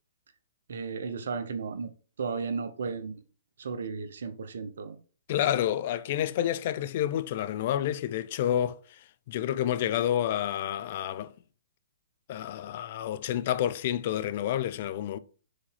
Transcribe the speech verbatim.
eh, ellos saben que no, no- todavía no pueden sobrevivir cien por ciento. Claro, aquí en España es que ha crecido mucho las renovables y de hecho yo creo que hemos llegado a, a, a ochenta por ciento de renovables en algún momento.